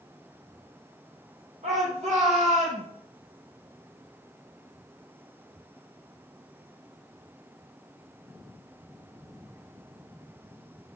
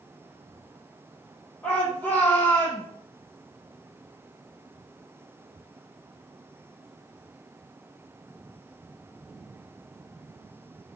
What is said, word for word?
Anfang!